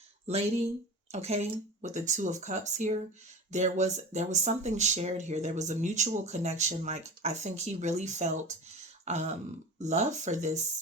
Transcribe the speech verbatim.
lady, okay, with the Two of Cups here, there was there was something shared here. There was a mutual connection. Like, I think he really felt um, love for this